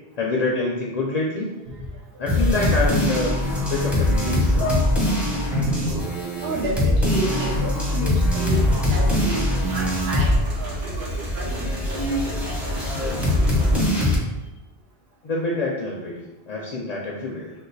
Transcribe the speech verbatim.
Have you read anything good lately? I feel like I'm in a bit of a reading slump. Oh, definitely. My first few series has been my time. The Midnight Library. I've seen that everywhere.